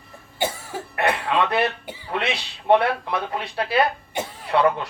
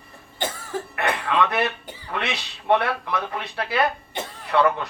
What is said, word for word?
আমাদের পুলিশ বলেন, আমাদের পুলিশটাকে সর্বগ্রস্ত।